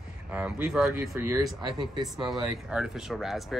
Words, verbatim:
Um, we've argued for years. I think they smell like artificial raspberry.